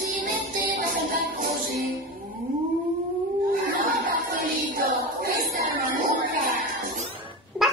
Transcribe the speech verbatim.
Si metteva sempre così. Uh, no, Pasqualito, questa è una